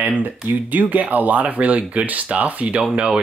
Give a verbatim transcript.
and you do get a lot of really good stuff. You don't know